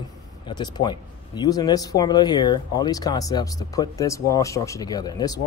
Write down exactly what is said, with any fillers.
at this point. Using this formula here, all these concepts to put this wall structure together. And this wall